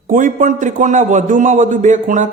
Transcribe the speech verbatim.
કોઈ પણ ત્રિકોણના વધુમાં વધુ બે ખૂણા